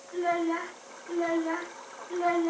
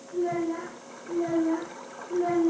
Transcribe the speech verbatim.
la la la la la la.